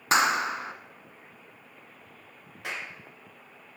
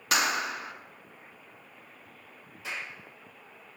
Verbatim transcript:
(no speech)